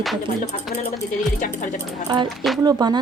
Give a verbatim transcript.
আর এগুলো বানানো